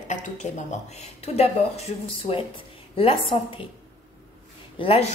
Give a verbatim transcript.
à toutes les mamans. Tout d'abord, je vous souhaite la santé, la joie.